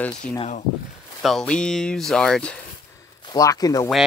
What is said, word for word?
because, you know, the leaves are blocking the way.